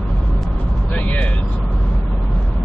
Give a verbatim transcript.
Thing is,